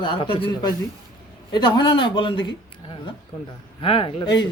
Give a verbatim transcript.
আরেকটা জিনিস পাইছি, এটা হয় না না বলেন দেখি কোনটা? হ্যাঁ এই